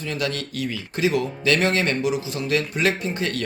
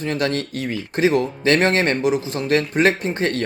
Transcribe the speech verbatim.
소년단이 이 위, 그리고 네 명의 멤버로 구성된 블랙핑크에 이어